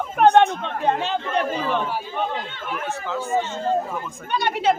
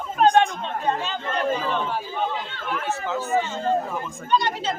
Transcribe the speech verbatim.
Espaço.